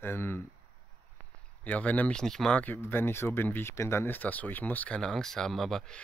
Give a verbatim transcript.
Ähm, ja, wenn er mich nicht mag, wenn ich so bin, wie ich bin, dann ist das so. Ich muss keine Angst haben, aber